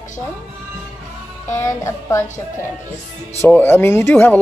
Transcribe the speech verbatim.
and a bunch of candies. So, I mean, you do have a